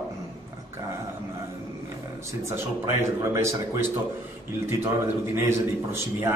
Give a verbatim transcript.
senza sorprese dovrebbe essere questo il titolare dell'Udinese dei prossimi anni.